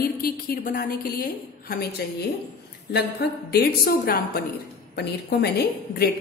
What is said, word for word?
पनीर की खीर बनाने के लिए हमें चाहिए लगभग डेढ़ सौ ग्राम पनीर। पनीर को मैंने ग्रेट